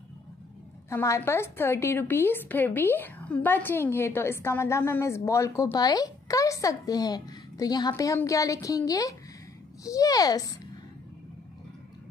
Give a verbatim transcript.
हमारे पास thirty rupees फिर भी बचेंगे, तो इसका मतलब हम इस बॉल को बाय कर सकते हैं। तो यहाँ पे हम क्या लिखेंगे? यस।